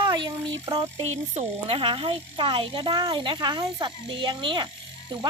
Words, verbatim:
ก็ยังมีโปรตีนสูงนะคะให้ไก่ก็ได้นะคะให้สัตว์เลี้ยงเนี่ยถือว่า